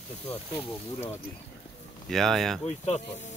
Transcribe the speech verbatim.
To to buradje. Ja, ja. Koji stator?